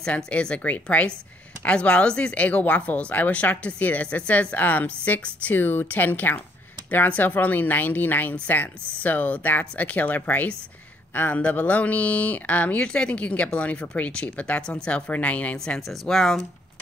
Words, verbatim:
cents is a great price. As well as these Eggo waffles. I was shocked to see this. It says um, six to ten count. They're on sale for only ninety-nine cents. So that's a killer price. Um, the bologna, um, usually I think you can get bologna for pretty cheap, but that's on sale for ninety-nine cents as well.